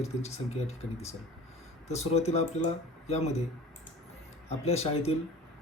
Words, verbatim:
विद्यार्थ्यांची संख्या या ठिकाणी दिसेल. तर सुरुवातीला आपल्याला यामध्ये आपल्या शाळेतील